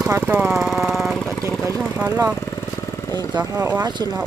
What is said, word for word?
khó cho cái tiền cái cho họ lo thì có họ quá chỉ là